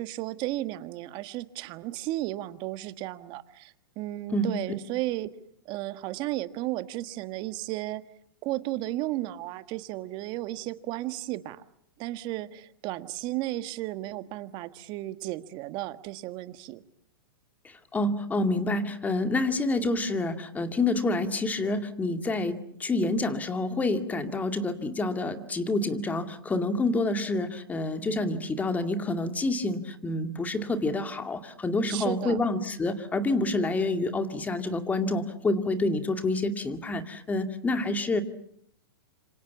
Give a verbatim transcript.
是说这一两年，而是长期以往都是这样的。嗯，对，所以呃，好像也跟我之前的一些过度的用脑啊，这些我觉得也有一些关系吧。但是短期内是没有办法去解决的这些问题。哦哦，明白。嗯，那现在就是，呃，听得出来，其实你在去演讲的时候会感到这个比较的极度紧张，可能更多的是，呃，就像你提到的，你可能记性，嗯，不是特别的好，很多时候会是的，忘词，而并不是来源于，哦，底下的这个观众会不会对你做出一些评判。嗯，那还是